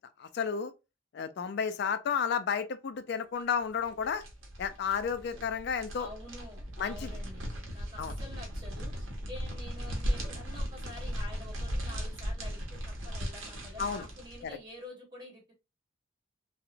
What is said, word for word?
అసలు ఆహ్, తొంభై శాతం అలా బయట ఫుడ్ తినకుండా ఉండడం కూడా ఎ ఆరోగ్యకరంగా ఎంతో అవును. మంచిది. అవునండి. అవును. నాకస్సలు నచ్చదు. నేను నేను ఎప్పుడన్నా ఒకసారి ఆయన ఒకటికి నాలుగు సార్లు అడిగితే తప్ప వెళ్ళను అన్నగాని అవును. నాకు నేనుగా కరెక్ట్. ఏ రోజు కూడా ఇది తి